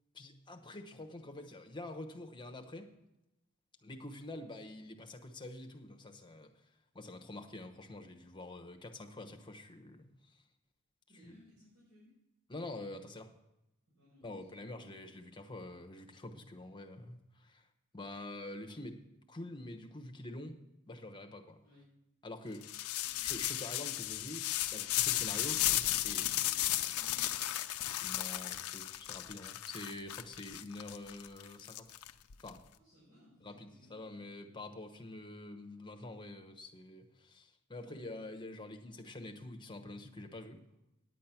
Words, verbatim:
Puis après, tu te rends compte qu'en fait, il y, a il y a un retour, il y a un après, mais qu'au final, bah, il est passé à côté de sa vie et tout. Donc ça, ça moi, ça m'a trop marqué, hein. Franchement, j'ai dû le voir euh, quatre cinq fois. À chaque fois, je suis. je suis- Quel extrait tu as vu? Non, non, euh, Interstellar. Non, Pardon. Oppenheimer, je l'ai je l'ai vu qu'une fois. Euh, je l'ai vu qu'une fois parce que, en vrai, euh, bah, euh, le film est cool, mais du coup, vu qu'il est long, bah, je le reverrai pas, quoi. Oui. Alors que ce, ce par exemple que j'ai vu, bah, j'ai fait le scénario, et non, c'est c'est rapide, hein. C'est, je crois que c'est une heure cinquante. Enfin, Ça va, rapide, ça va, mais par rapport au film euh, de maintenant, en vrai, euh, c'est. Mais après, il y a, il y a genre les Inception et tout, qui sont un peu dans le style que j'ai pas vu.